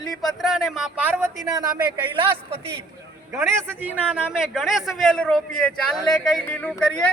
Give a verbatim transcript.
બિલીપત્ર અને માં પાર્વતીના નામે કૈલાસપતિ ગણેશજીના નામે ગણેશ વેલ રોપીએ. ચાલે કઈ લીલું કરીએ.